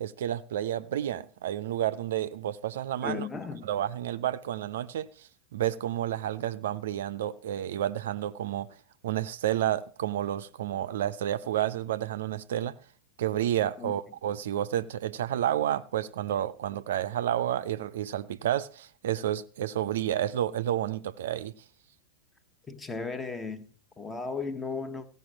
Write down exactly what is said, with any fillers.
es que las playas brillan. Hay un lugar donde vos pasas la mano y ¿verdad? cuando vas en el barco en la noche, ves como las algas van brillando eh, y vas dejando como una estela, como los, como la estrella fugaces, vas dejando una estela que brilla. O, o si vos te echa- echas al agua, pues cuando, cuando caes al agua y, y salpicas, eso es, eso brilla. Es lo, es lo bonito que hay. Qué chévere. Wow, y no, no.